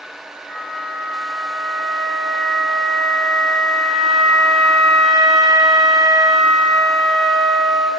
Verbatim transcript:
(no speech)